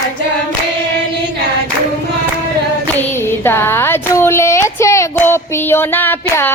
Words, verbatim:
ઝૂમર કીધા ઝૂલે છે ગોપીઓના પ્યાર